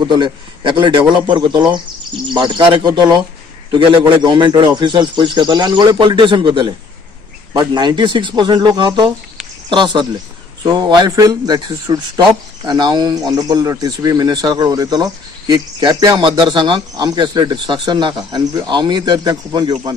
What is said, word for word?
कोतले एकले डेव्हलपर कोतलो बाटकारे कोतलो तुगेले गोळे गवर्नमेंट गोळे ऑफिसर्स पयस घेतले आनी गोळे politician कोतले but ninety six percent लोक हा तो त्रास जातले सो I feel that should stop and हांव ऑनरेबल टीसीबी मिनिस्टर कडेन उलयतलो की केप्यां मतदारसंघाक आमकां असले डिस्ट्रक्शन नाका आनी आमी तर तें खुपोवन घेवपाक